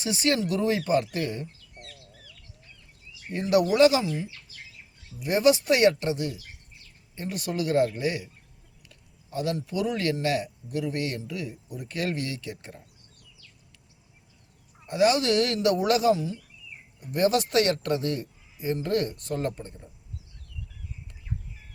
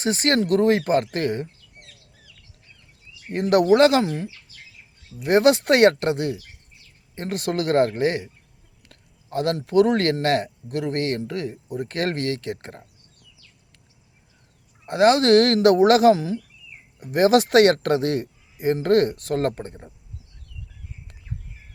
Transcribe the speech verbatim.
சிஷ்யன் குருவை பார்த்து, இந்த உலகம் விவஸ்தையற்றது என்று சொல்லுகிறார்களே, அதன் பொருள் என்ன குருவே என்று ஒரு கேள்வியை கேட்கிறார். அதாவது இந்த உலகம் விவஸ்தையற்றது என்று சொல்லப்படுகிறது.